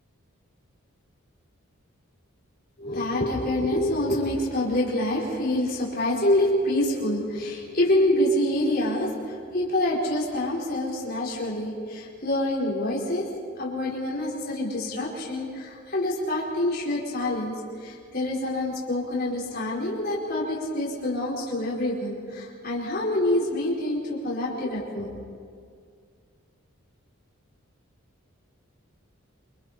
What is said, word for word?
That awareness also makes public life feel surprisingly peaceful. Even in busy areas, people adjust themselves naturally, lowering voices, avoiding unnecessary disruption, and respecting shared silence. There is an unspoken understanding that public space belongs to everyone, and harmony is maintained through collective effort.